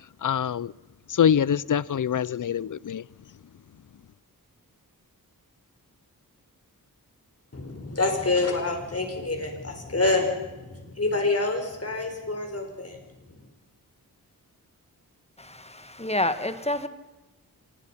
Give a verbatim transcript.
Um, so yeah, this definitely resonated with me. That's good. Wow. Thank you, Nita. That's good. Anybody else, guys? Floor is open. Yeah, it definitely